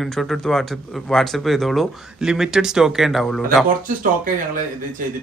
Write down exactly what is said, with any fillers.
Screenshot എടുത്ത് WhatsApp WhatsApp ചെയ്തോളൂ. Limited സ്റ്റോക്കേ ഉണ്ടാവുള്ളൂ. കുറച്ച് സ്റ്റോക്കേ ഞങ്ങൾ ഇത് ചെയ്തിട്ട്